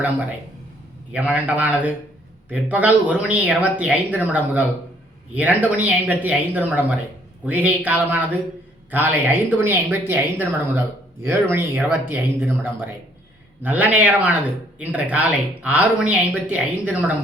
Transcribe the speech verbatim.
வரை யமகண்டமானது பிற்பகல் ஒரு மணி இருபத்தி ஐந்து நிமிடம் முதல் இரண்டு மணி ஐம்பத்தி ஐந்து நிமிடம் வரை. குளிகை காலமானது காலை ஐந்து மணி ஐம்பத்தி ஐந்து நிமிடம் முதல் ஏழு மணி இருபத்தி ஐந்து நிமிடம் வரை. நல்ல நேரமானது இன்று காலை ஆறு மணி ஐம்பத்தி ஐந்து நிமிடம்